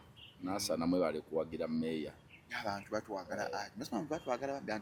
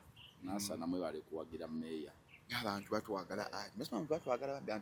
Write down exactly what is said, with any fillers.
Nasana mwe bale kuwagira meya. Abantu batwagala aje. Masema batwagala